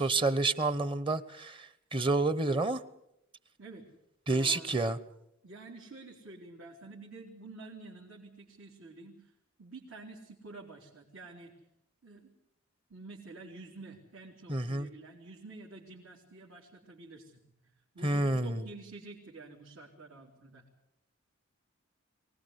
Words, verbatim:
sosyalleşme anlamında güzel olabilir ama Evet. değişik Aa, ya. yani şöyle söyleyeyim ben sana. Bir de bunların yanında bir tek şey söyleyeyim. Bir tane spora başlat. Yani e, mesela yüzme en Hı çok hı. önerilen yüzme ya da jimnastiğe başlatabilirsin. Vücudun çok Hmm. gelişecektir yani bu şartlar altında.